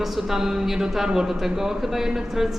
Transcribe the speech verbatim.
Po prostu tam nie dotarło do tego, chyba jednak tradycyjnie